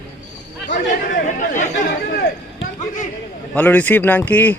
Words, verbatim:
ভালো রিসিভ নাঙ্কি।